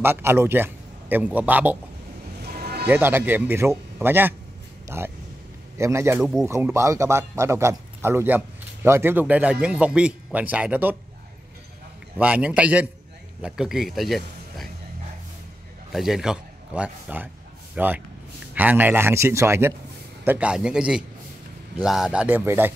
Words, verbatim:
bác alo cho em. Em có ba bộ giấy tờ đăng kiểm biển số các bác nhá. Đấy. Em nãy giờ lu bu không báo với các bác, bác nào cần alo cho em. Rồi tiếp tục đây là những vòng bi quản xài nó tốt. Và những tay rên là cực kỳ tay rên. Đấy. Tay rên không các bác. Đấy. Rồi. Hàng này là hàng xịn sò nhất. Tất cả những cái gì là đã đem về đây